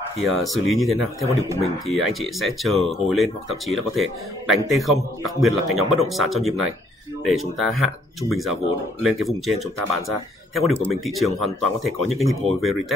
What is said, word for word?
Thì uh, xử lý như thế nào? Theo quan điểm của mình thì anh chị sẽ chờ hồi lên hoặc thậm chí là có thể đánh T không, đặc biệt là cái nhóm bất động sản trong nhịp này để chúng ta hạ trung bình giá vốn lên cái vùng trên chúng ta bán ra. Theo quan điểm của mình, thị trường hoàn toàn có thể có những cái nhịp hồi về retest